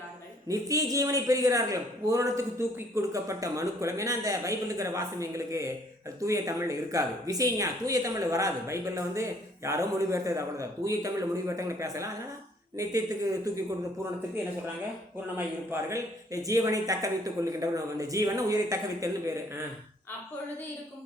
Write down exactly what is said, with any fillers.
நித்திய ஜீவனை பெறுகிறார்கள். பூரணத்துக்கு தூக்கி கொடுக்கப்பட்ட மனுக்குலம். ஏன்னா அந்த பைபிள் இருக்கிற வாசம் எங்களுக்கு அது தூய தமிழில் இருக்காது. விஷயங்க தூய தமிழ் வராது. பைபிளில் வந்து யாரோ மொழிபெயர்த்தது அவ்வளோதான். தூய தமிழ் மொழிபெயர்த்தவங்களை பேசலாம். அதனால் நித்தியத்துக்கு தூக்கி கொடுத்த பூரணத்துக்கு என்ன சொல்கிறாங்க? பூரணமாக இருப்பார்கள். ஜீவனை தக்க வைத்துக் கொள்கின்றவர்கள். அந்த ஜீவனை உயிரை தக்க வைத்தல்னு பேர். அப்பொழுது இருக்கும்